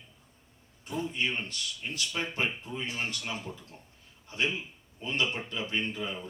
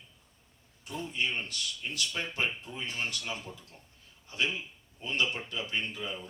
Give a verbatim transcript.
True events, inspired by true events தான் போட்டிருக்கோம். அதில் ஊந்தப்பட்டு அப்படின்ற